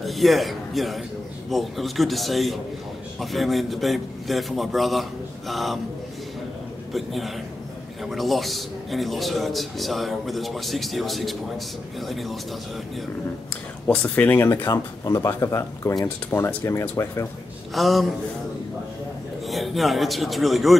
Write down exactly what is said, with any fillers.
Yeah, you know, well, it was good to see my family and to be there for my brother. Um, but you know, you know, when a loss, any loss hurts. So whether it's by sixty or six points, you know, any loss does hurt. Yeah. Mm-hmm. What's the feeling in the camp on the back of that, going into tomorrow night's game against Wakefield? Um, yeah, no, it's it's really good.